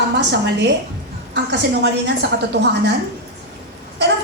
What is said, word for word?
Tama sa mali, ang kasinungalingan sa katotohanan.